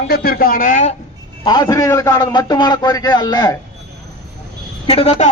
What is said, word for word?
சங்கத்திற்கான ஆசிரியர்களுக்கான மட்டுமான கோரிக்கை அல்ல. கிட்டத்தட்ட